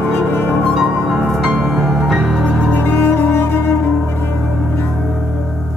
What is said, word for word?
(no speech)